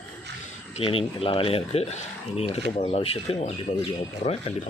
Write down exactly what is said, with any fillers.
Cleaning எல்லா வேலையும் இருக்குது. இனி எடுக்க போகிற எல்லா விஷயத்தையும் கண்டிப்பாக வீடியோ போடுறேன். கண்டிப்பாக